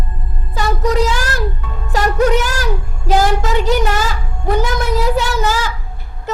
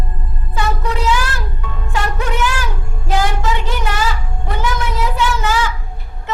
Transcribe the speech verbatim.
Sang Kuryang, Sang Kuryang, jangan pergi nak, Bunda menyesal nak.